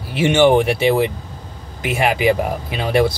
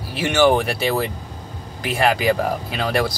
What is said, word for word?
you know that they would be happy about. You know, they would